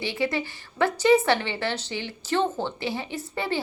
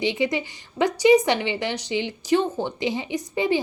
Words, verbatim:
देखे थे। बच्चे संवेदनशील क्यों होते हैं, इस पे भी